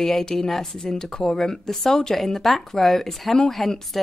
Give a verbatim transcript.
V A D nurses in decorum. The soldier in the back row is Hemel Hempstead.